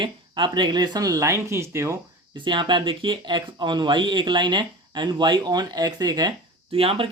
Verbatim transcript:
आप regulation line खींचते हो, जैसे यहाँ पे आप देखिए एक्स ऑन वाई एक लाइन है एंड वाई ऑन एक्स एक है, तो यहाँ पर